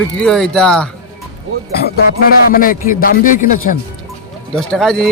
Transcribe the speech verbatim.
বিক্রি হয় এটা। তো আপনারা মানে কি দাম দিয়ে কিনেছেন? দশ টাকা